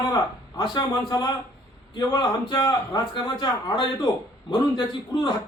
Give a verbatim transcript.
अशा माणसाला केवळ आमच्या राजकारणाचा आडा येतो म्हणून त्याची क्रूर हत्या